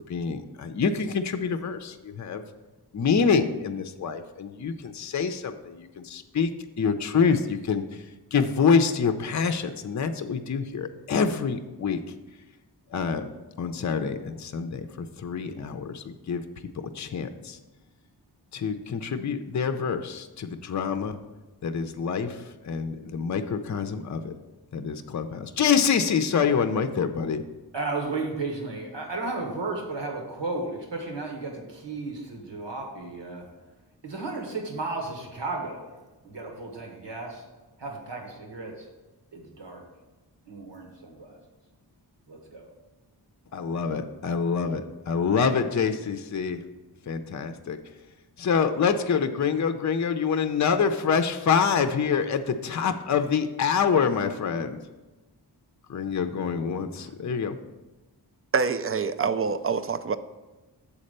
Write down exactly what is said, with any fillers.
being. Uh, you can contribute a verse. You have meaning in this life, and you can say something. You can speak your truth. You can give voice to your passions, and that's what we do here every week uh, on Saturday and Sunday for three hours. We give people a chance to contribute their verse to the drama that is life and the microcosm of it that is Clubhouse. J C C, saw you on mic there, buddy. I was waiting patiently. I don't have a verse, but I have a quote, especially now that you got the keys to the jalopy. Uh, it's one hundred six miles to Chicago. You got a full tank of gas, half a pack of cigarettes. It's dark, and we're wearing sunglasses. Let's go. I love it. I love it. I love it, J C C. Fantastic. So let's go to Gringo. Gringo, do you want another fresh five here at the top of the hour, my friend? Gringo going once. There you go. Hey, hey, I will I will talk about